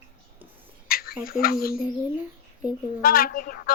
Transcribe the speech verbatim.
Aku bikin dari mana?